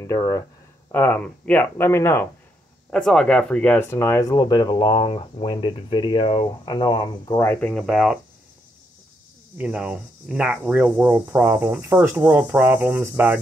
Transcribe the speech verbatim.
Endura. Um, yeah, let me know. That's all I got for you guys tonight. It's a little bit of a long-winded video. I know I'm griping about, you know, not real-world problems. First-world problems by